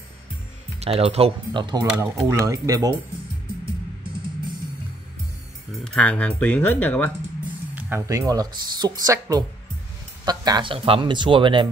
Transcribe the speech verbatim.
Đây đầu thu, đầu thu là đầu u lờ ích bê bốn. Hàng hàng tuyến hết nha các bác. Hàng tuyến gọi là xuất sắc luôn. Tất cả sản phẩm bên xuôi bên em